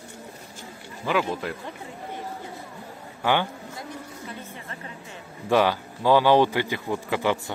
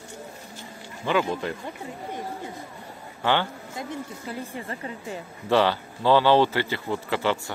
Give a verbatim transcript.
Но работает. Закрытые, видишь? А? Кабинки в колесе закрытые. Да, но она вот этих вот кататься.